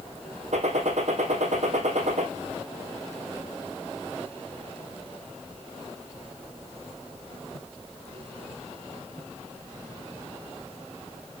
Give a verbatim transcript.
(no speech)